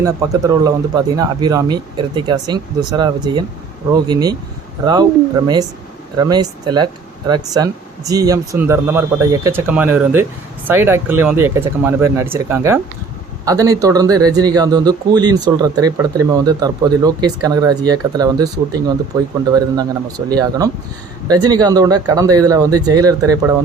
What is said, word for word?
பக்கத்து ரோவில் வந்து பார்த்தீங்கன்னா அபிராமி, ரித்திகா சிங், துசரா விஜயன், ரோகிணி, ராவ் ரமேஷ், ரமேஷ் திலக், ரக்ஷன், ஜி எம் சுந்தர், இந்த மாதிரிப்பட்ட எக்கச்சக்கமான பேர் வந்து சைடு ஆக்டர்லேயும் வந்து எக்கச்சக்கமான பேர் நடிச்சிருக்காங்க. அதனைத் தொடர்ந்து ரஜினிகாந்த் வந்து கூலின்னு சொல்கிற திரைப்படத்துலையுமே வந்து தற்போது லோகேஷ் கனகராஜ் இயக்கத்தில் வந்து ஷூட்டிங் வந்து போய் கொண்டு வருதுன்னு தாங்க நம்ம சொல்லி ஆகணும். ரஜினிகாந்தோட கடந்த இதில் வந்து ஜெயிலர் திரைப்படம்